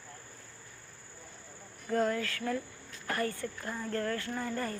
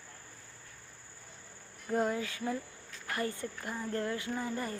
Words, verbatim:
ഗവേഷണൽ HiSec ഗവേഷണ and high